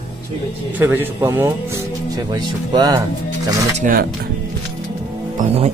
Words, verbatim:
Coy baju supa mo. Coy baju supa. Sama na nga. Paano